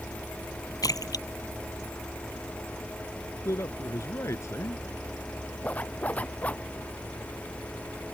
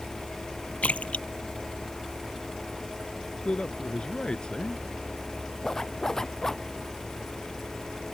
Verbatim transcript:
Stood up for his rights, eh?